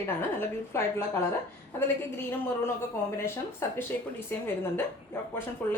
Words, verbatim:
ഇതാണ് നല്ല ബ്യൂട്ടിഫുൾ ആയിട്ടുള്ള കളർ. അതിലേക്ക് ഗ്രീനും മെറൂണും ഒക്കെ കോമ്പിനേഷൻ സർക്കിൾ ഷേപ്പ് ഡിസൈൻ വരുന്നുണ്ട്. Yoke portion full